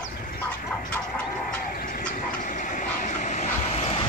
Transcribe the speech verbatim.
(no speech)